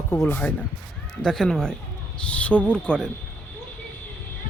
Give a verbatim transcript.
কবুল হয় না। দেখেন ভাই, সবুর করেন।